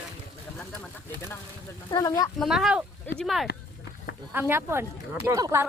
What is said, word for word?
Mamanya, mama how, Ujimar. Amnya pun. Itu kelar.